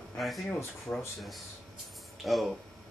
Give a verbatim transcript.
I think it was Croesus. Oh.